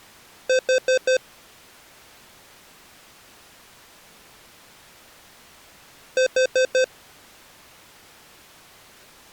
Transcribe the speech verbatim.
(no speech)